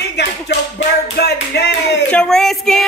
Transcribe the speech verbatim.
He got your burger name. Your red skin.